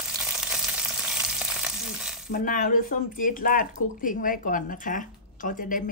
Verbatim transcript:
มะนาวหรือส้มจี๊ดราดคลุกทิ้งไว้ก่อนนะคะเขาจะได้